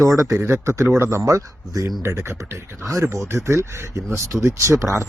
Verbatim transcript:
ക്രിസ്തുവിന്റെ തിരുരക്തത്തിലൂടെ നമ്മൾ വീണ്ടെടുക്കപ്പെട്ടിരിക്കുന്നു. ആ ഒരു ബോധ്യത്തിൽ ഇന്ന് സ്തുതിച്ച് പ്രാർത്ഥിച്ച്